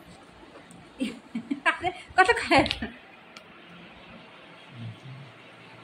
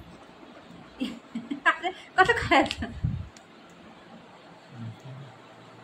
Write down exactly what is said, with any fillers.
কথা খায়